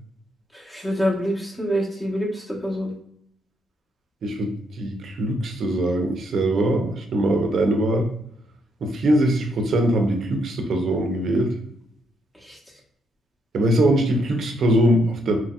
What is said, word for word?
Ich würde am liebsten, wäre ich die beliebteste Person. Ich würde die klügste sagen, ich selber. Ich nehme aber deine Wahl. Und vierundsechzig Prozent haben die klügste Person gewählt. Echt? Ja, aber ist auch nicht die klügste Person auf der